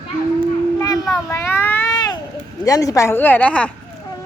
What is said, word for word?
แม่บอกมาได้ยันจะไปของเอื้อยได้ค่ะ